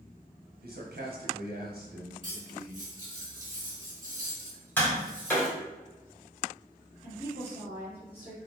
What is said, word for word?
He sarcastically asked him if he... And people saw after the